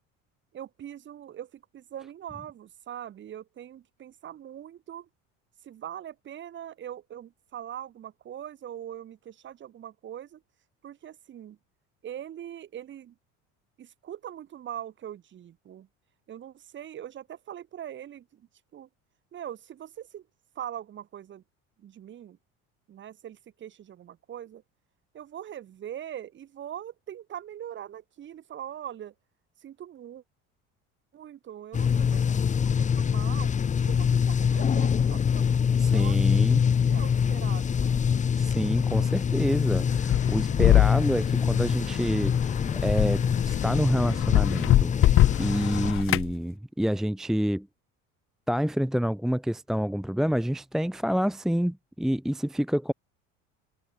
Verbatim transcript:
eu piso, eu fico pisando em ovos, sabe? Eu tenho que pensar muito se vale a pena eu, eu falar alguma coisa ou eu me queixar de alguma coisa, porque assim, ele, ele escuta muito mal o que eu digo. Eu não sei, eu já até falei para ele, tipo, meu, se você se fala alguma coisa de mim, né, se ele se queixa de alguma coisa, eu vou rever e vou tentar melhorar naquilo e falar, olha, sinto mu- muito, eu não devia ter te feito mal, e eu vou tentar melhorar a situação. Eu acho que Sim. isso é o esperado, né? Sim, com certeza. O esperado é que quando a gente é, está no relacionamento e, e a gente está enfrentando alguma questão, algum problema, a gente tem que falar sim. E, e se fica